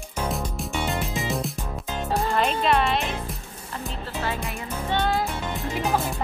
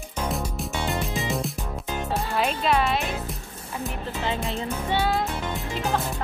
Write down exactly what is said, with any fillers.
So, hi guys! Andito tayo ngayon sa... Hindi ko makita.